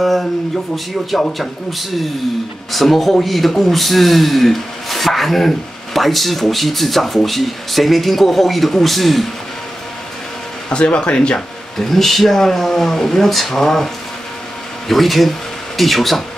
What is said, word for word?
嗯，有佛系又叫我讲故事，什么后羿的故事？烦！白痴佛系，智障佛系，谁没听过后羿的故事？老师要不要快点讲？等一下啦，我们要查。有一天，地球上